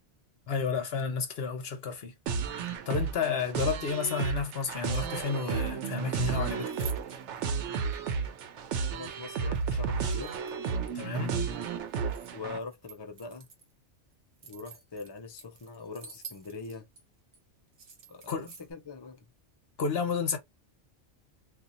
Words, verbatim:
ايوه، لا فعلا الناس كتير قوي بتشكر فيه. طب انت جربت ايه مثلا هنا في مصر؟ يعني رحت فين وفي اماكن هنا وعجبتك؟ هنا في مصر رحت شرم الشيخ، تمام. ورحت الغردقة، ورحت العين السخنة، ورحت اسكندرية. آه، كل رحت كذا أماكن. كلها مدن